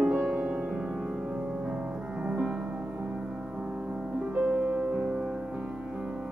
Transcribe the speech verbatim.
(no speech)